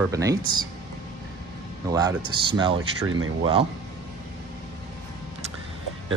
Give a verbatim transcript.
carbonates. Allowed it to smell extremely well.